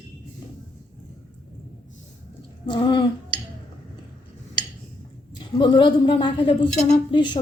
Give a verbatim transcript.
বন্ধুরা তোমরা না খেলে বুঝবে না, প্লিজ